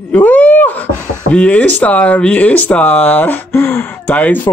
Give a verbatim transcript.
Oeh, wie is daar? Wie is daar? Tijd voor...